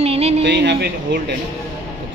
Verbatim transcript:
नहीं नहीं नहीं, तो यहाँ पे होल्ड है ना।